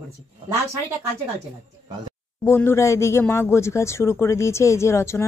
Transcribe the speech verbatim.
লাল শাড়িটা কালচে কালচে লাগছে। বন্ধুরা এদিকে মা গোছগাছ শুরু করে দিয়েছে। এই যে রচনা